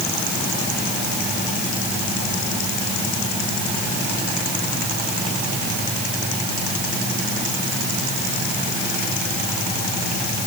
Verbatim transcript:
(no speech)